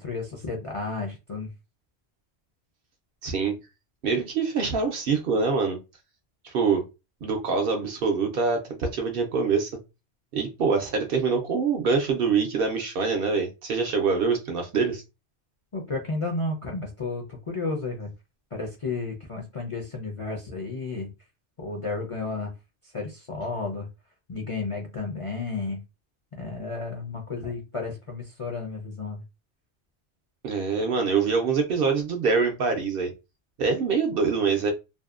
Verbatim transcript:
destruir a sociedade, tudo. Sim. Meio que fecharam um círculo, né, mano? Tipo, do caos absoluto à tentativa de recomeço. E, pô, a série terminou com o gancho do Rick e da Michonne, né, velho? Você já chegou a ver o spin-off deles? Pô, pior que ainda não, cara, mas tô, tô curioso aí, velho. Parece que, que vão expandir esse universo aí. O Daryl ganhou a série solo, Negan e Meg também. É uma coisa aí que parece promissora na minha visão. É, mano, eu vi alguns episódios do Daryl em Paris aí. É meio doido, mas é